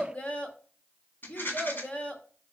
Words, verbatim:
girl. You go, girl.